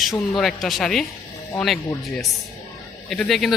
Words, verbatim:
সুন্দর একটা শাড়ি, অনেক গর্জিয়াস। এটা দিয়ে কিন্তু